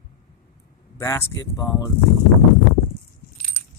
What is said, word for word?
basketball team.